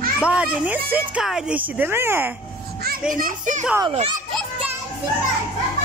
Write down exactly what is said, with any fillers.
Bade'nin süt kardeşi değil mi? Benim süt oğlum.